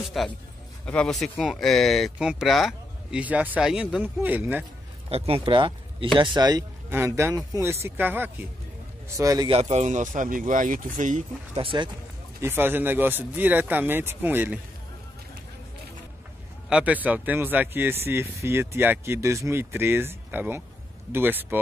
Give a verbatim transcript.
Estado. É para você com, é, comprar e já sair andando com ele, né? Para comprar e já sair andando com esse carro aqui. Só é ligar para o nosso amigo Ailton Veículo, tá certo? E fazer negócio diretamente com ele. Ah, pessoal, temos aqui esse Fiat aqui dois mil e treze, tá bom? Do Sport.